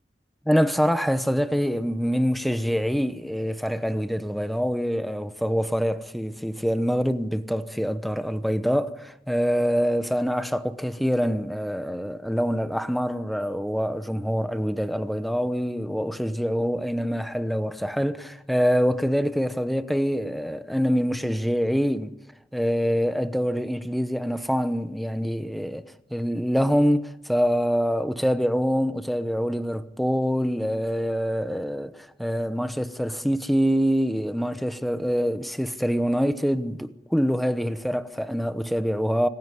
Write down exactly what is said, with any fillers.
أنا بصراحة يا صديقي من مشجعي آه، فريق الوداد البيضاوي، آه، فهو فريق في في في المغرب، بالضبط في الدار البيضاء. آه، فأنا أعشق كثيرا آه، اللون الأحمر آه، وجمهور الوداد البيضاوي، وأشجعه أينما حل وارتحل. آه، وكذلك يا صديقي، آه، أنا من مشجعي آه، الدوري الإنجليزي. أنا فان يعني آه، لهم، فأتابعهم، أتابع ليفربول، آه، آه، مانشستر سيتي، مانشستر آه، مانشستر يونايتد، كل هذه الفرق فأنا أتابعها.